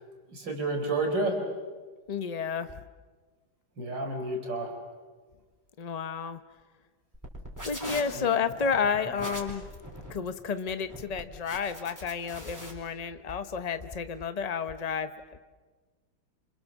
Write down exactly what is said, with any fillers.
You said you're in Georgia? Yeah. Yeah, I'm in Utah. Wow. But yeah, so after I um was committed to that drive like I am every morning, I also had to take another hour drive